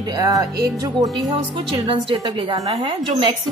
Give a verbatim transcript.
एक जो गोटी है उसको चिल्ड्रंस डे तक ले जाना है, जो मैक्सिमम